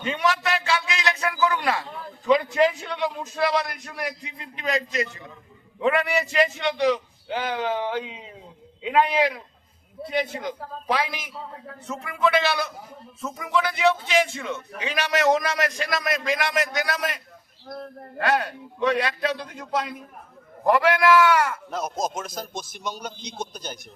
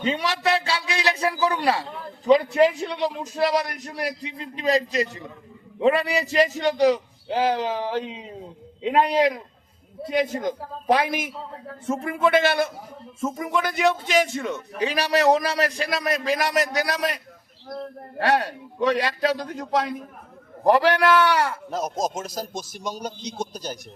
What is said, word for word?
হিম্মত কালকে ইলেকশন করুক না, চেয়েছিল তো মুর্শিদাবাদ ইস্যু নিয়ে থ্রি ফিফটি ফাইভ চেয়েছিল, ওটা নিয়ে চেয়েছিল তো ওই এনআই এর চেয়েছিল, পাইনি, সুপ্রিম কোর্টে গেল, সুপ্রিম কোর্টে যেও চেয়েছিল এই নামে ও নামে সে নামে বেনামে দেনামে, হ্যাঁ ওই একটাও তো কিছু পাইনি। হবে না। অপারেশন পশ্চিমবাংলা কি করতে চাইছে?